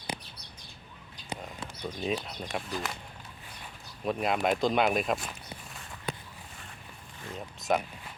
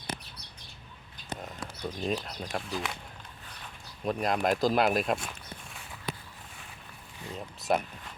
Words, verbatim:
ต้นนี้นะครับดูงดงามหลายต้นมากเลยครับนี่ครับสัก